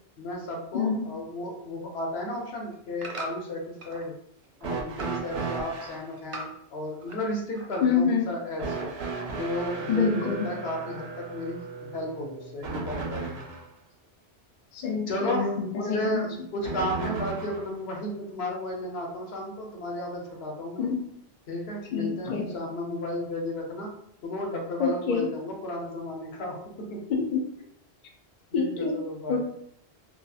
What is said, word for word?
मैं सबको हम्म। अ, वो वो आता है ना ऑप्शन के are you satisfied and please type से आप सहमत हैं, और मतलब रिस्ट्रिक्ट कर हम्म। दो उन हम्म। एड्स को। तो ये मुझे बिल्कुल। लगता है काफी हद तक मेरी हेल्प होगी उससे इन्फॉर्म करने में। सही चलो, कह रहे हो, मैं सही मुझे समझ रही कुछ काम है, बाकी अपना मोबाइल तुम्हारा मोबाइल लेना आता हूँ शाम को, तुम्हारी आदत छुटाता हूँ मैं। हूँ। ठीक है, मिलते हैं ठीक है। फिर शाम में, मोबाइल रेडी रखना। तुम्हें वो डब्बे वाला ओके। मोबाइल दूंगा पुराने जमाने का। ठीक है, ठीक है। चलो बाय।